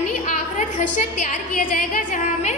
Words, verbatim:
आखरत हशर तैयार किया जाएगा, जहाँ हमें